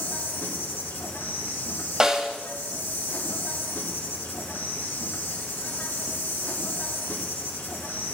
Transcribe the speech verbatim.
(no speech)